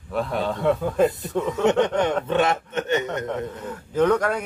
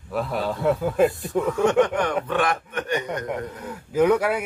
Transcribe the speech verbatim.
Waduh. Berat. Dulu karena